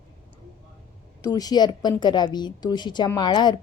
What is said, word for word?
तुळशी अर्पण करावी, तुळशीच्या माळा अर्पण